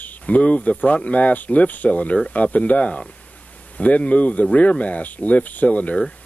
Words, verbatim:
Move the front mast lift cylinder up and down. Then move the rear mast lift cylinder